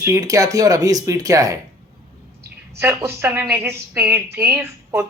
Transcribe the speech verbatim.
Speed क्या थी और अभी स्पीड क्या है? सर उस समय मेरी स्पीड थी